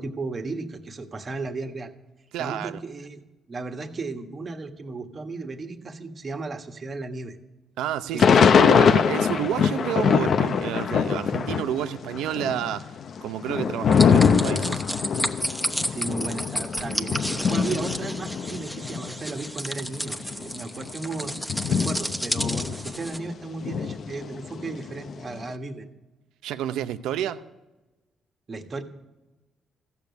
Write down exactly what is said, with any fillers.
tipo verídica, que eso pasaba en la vida real. La única Claro. que, la verdad es que una de las que me gustó a mí de verídica sí, se llama La Sociedad de la Nieve. Ah, sí, sí. Que Es uruguayo, creo, o eh, argentina, uruguaya, española, como creo que trabajó en otros países. sí, muy buena, está, está bien. Bueno, había otra más que sí, que se llama, esta la vi cuando era niño, me acuerdo, tengo recuerdos, pero La Sociedad de la Nieve está muy bien hecha, es un enfoque diferente a, a Viven. ¿Ya conocías la historia? La historia